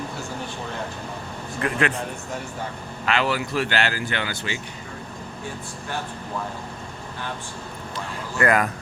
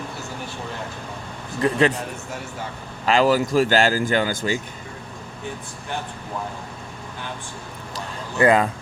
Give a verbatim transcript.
his initial reaction on it. So good. good. That is, that is documented. I will include that in Jonas Week. It's, that's wild. Absolutely wild. Yeah.